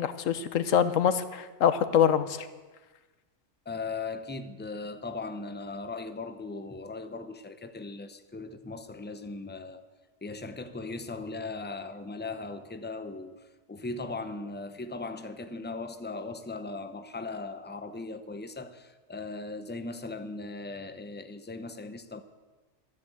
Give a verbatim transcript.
محسوس سكري سواء في مصر أو حتى بره مصر؟ اكيد طبعا، انا رايي برضو رايي برضو شركات السكيورتي في مصر لازم، هي شركات كويسه ولها عملاها وكده، و- وفي طبعا في طبعا شركات منها واصله واصله لمرحله عربيه كويسه، آه، زي مثلا آه، آه، زي مثلا انستا